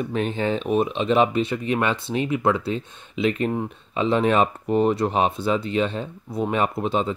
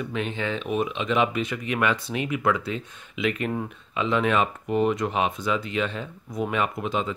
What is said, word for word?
में है। और अगर आप बेशक ये मैथ्स नहीं भी पढ़ते, लेकिन अल्लाह ने आपको जो हाफिज़ा दिया है वो मैं आपको बताता